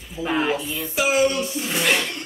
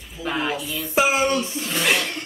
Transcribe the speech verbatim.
Bye.